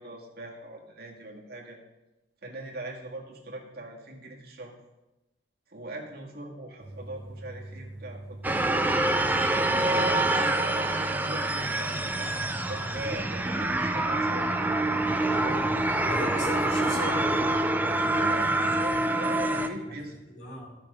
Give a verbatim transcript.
سباحة ولا نادي ولا حاجة، فالنادي ده عايز له برضه اشتراك بتاع ألفين جنيه في الشهر، وأكل وشرب وحفاضات ومش عارف إيه وبتاع، فالقصة البيت بيصرف. اه